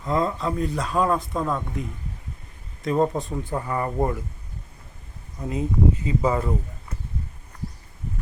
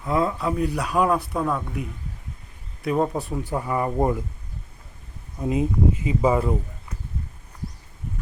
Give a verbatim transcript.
हा आम्ही लहान असताना अगदी तेव्हापासूनचा हा वड आणि ही बारव